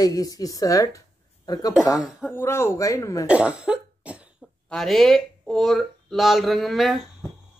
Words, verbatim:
इसकी शर्ट और कपड़ा पूरा होगा इनमें, हरे और लाल रंग में